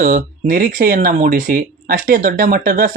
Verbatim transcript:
ನಿರೀಕ್ಷೆಯನ್ನು ಮೂಡಿಸಿ ಅಷ್ಟೇ ದೊಡ್ಡ ಮಟ್ಟದ